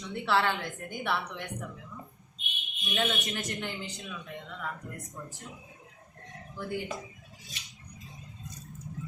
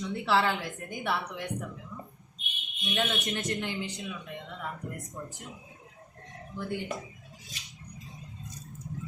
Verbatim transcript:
ఉంది కారాలు వేసేది, దాంతో వేస్తాం మేము. ఇళ్ళలో చిన్న చిన్న ఈ మిషన్లు ఉంటాయి కదా, దాంతో వేసుకోవచ్చు. కొద్దిగా